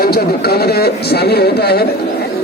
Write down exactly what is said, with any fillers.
त्यांच्या दुःखामध्ये सामील होत आहेत.